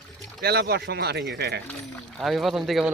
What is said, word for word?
তেলা পর সময় আমি প্রথম থেকে